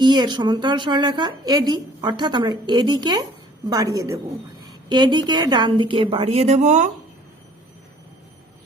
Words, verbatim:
ই এর সমান্তরাল সরলরেখা এডি, অর্থাৎ আমরা এডি কে বাড়িয়ে দেব, এডি কে ডান দিকে বাড়িয়ে দেব,